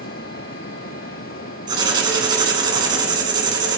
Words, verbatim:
(no speech)